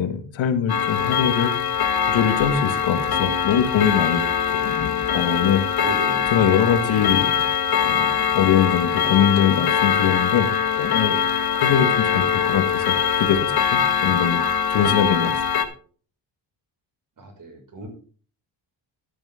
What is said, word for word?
삶을 좀 하루를 구조를 짤 수 있을 것 같아서 너무 도움이 많이 됐거든요. 어, 오늘 제가 여러 가지 어려운 점들, 고민을 말씀드렸는데 어, 해결이 좀 잘 될 것 같아서 기대가 되고 오늘 너무 좋은 시간 된 것 같습니다. 아 네. 도움